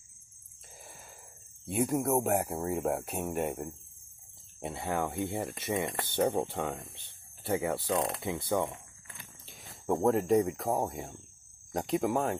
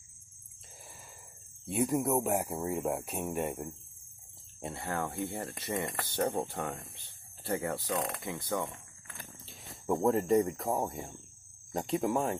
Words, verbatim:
You can go back and read about King David and how he had a chance several times to take out Saul, King Saul. But what did David call him? Now keep in mind,